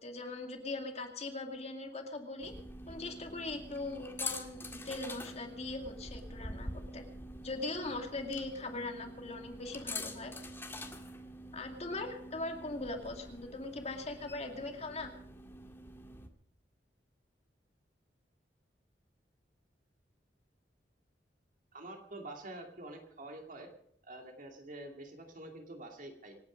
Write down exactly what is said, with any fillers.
তো যেমন যদি আমি কাচ্চি বা বিরিয়ানির কথা বলি, আমি চেষ্টা করি একটু কম তেল মশলা দিয়ে হচ্ছে একটু রান্না করতে, যদিও মশলা দিয়ে খাবার রান্না করলে অনেক বেশি ভালো হয়। আর তোমার তোমার কোনগুলা পছন্দ? তুমি কি বাসায় খাবার একদমই খাও না? আমার তো বাসায় আর কি অনেক খাওয়াই হয়। আহ, দেখা যাচ্ছে যে বেশিরভাগ সময় কিন্তু বাসায় খাই।